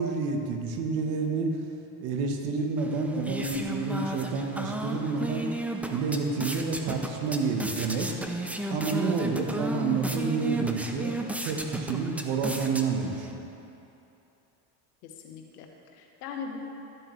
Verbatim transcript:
hürriyeti, düşüncelerini eleştirilmeden iletişimde ve tartışma yeri demek. Ama ne oluyor? Borazanlanmış. Kesinlikle. Yani bu